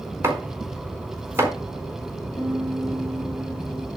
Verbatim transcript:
(no speech)